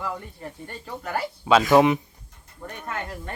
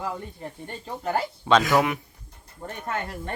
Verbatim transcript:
เอาลิขิตสิได้จบแล้วได้บันทมบ่ได้ทายหึงได้